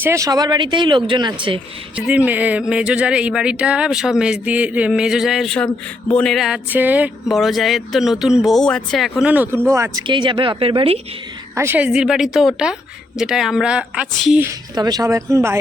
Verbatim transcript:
সে সবার বাড়িতেই লোকজন আছে। যদি মেজো জায়ের এই বাড়িটা সব মেজদি মেজো জায়ের সব বোনেরা আছে, বড় জায়ের তো নতুন বউ আছে, এখনও নতুন বউ আজকেই যাবে বাপের বাড়ি। আর শেষদির বাড়ি তো ওটা যেটায় আমরা আছি, তবে সব এখন বাইরে।